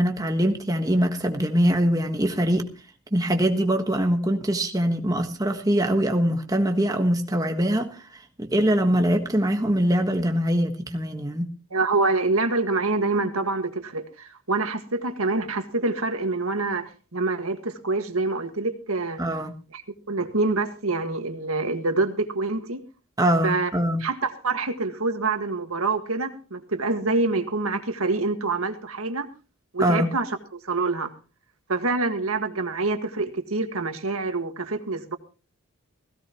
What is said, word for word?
انا اتعلمت يعني ايه مكسب جماعي ويعني ايه فريق. الحاجات دي برضو انا ما كنتش يعني مؤثرة فيا قوي او مهتمة بيها او مستوعباها الا لما لعبت معاهم اللعبة الجماعية دي كمان يعني. هو اللعبة الجماعية دايما طبعا بتفرق، وانا حسيتها كمان، حسيت الفرق من وانا لما لعبت سكواش زي ما قلت لك. اه احنا كنا اتنين بس يعني اللي اللي ضدك وانتي، اه اه فحتى في فرحة الفوز بعد المباراة وكده ما بتبقاش زي ما يكون معاكي فريق انتوا عملتوا حاجة وتعبتوا اه عشان توصلوا لها. ففعلا اللعبة الجماعية تفرق كتير كمشاعر وكفتنس برضه.